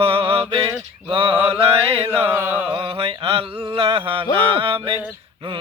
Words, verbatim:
হবে গলায় লয় আল্লাহ নামে